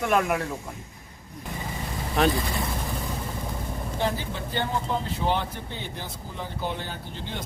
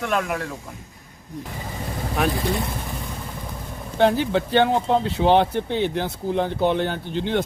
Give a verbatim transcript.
ਲੜਨ ਵਾਲੇ ਲੋਕਾਂ ਦੀ। ਹਾਂਜੀ ਭੈਣ ਜੀ, ਬੱਚਿਆਂ ਨੂੰ ਆਪਾਂ ਵਿਸ਼ਵਾਸ 'ਚ ਭੇਜਦੇ ਹਾਂ ਸਕੂਲਾਂ 'ਚ, ਕਾਲਜਾਂ 'ਚ, ਯੂਨੀਵਰਸਿਟੀ